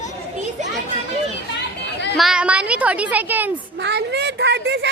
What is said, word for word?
मानवी thirty seconds मानवी thirty